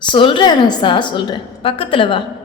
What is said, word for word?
சொல்கிறேன் ரோசா, சொல்கிறேன். பக்கத்தில் வா.